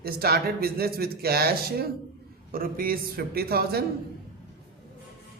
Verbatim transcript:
started business with cash rupees fifty thousand.